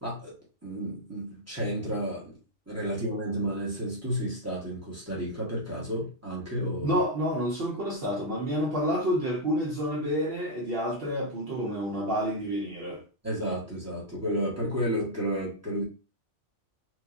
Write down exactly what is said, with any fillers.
Ma mm, c'entra relativamente, ma nel senso tu sei stato in Costa Rica per caso anche o... No, no, non sono ancora stato, ma mi hanno parlato di alcune zone bene e di altre appunto come una Bali in divenire. Esatto, esatto, quello- per quello te lo, te lo